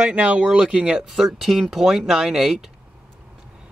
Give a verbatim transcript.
Right now we're looking at thirteen point nine eight.